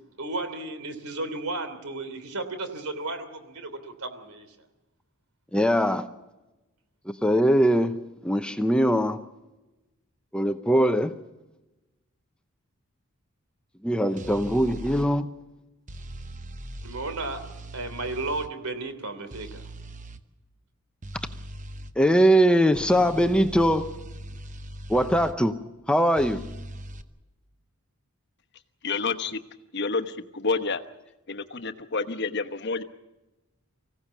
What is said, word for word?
huwa ni, ni season one tu, ikishapita season one huko mwingine kote utamu umeisha. Yeah. Sasa yeye mheshimiwa Polepole sijui halitambui hilo. Nimeona eh, my lord Benito amefika. Eh, saa Benito watatu. How are you? Your lordship, your lordship Kuboja, nimekuja tu kwa ajili ya jambo moja.